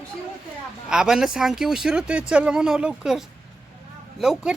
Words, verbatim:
उशीर होतोय आबा. आबांना सांग की उशीर होतोय, चल म्हणावं लवकर लवकर